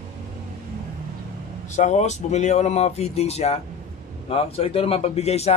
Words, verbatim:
Sa hose, bumili ako ng mga feedings niya. No? So ito naman pagbigay sa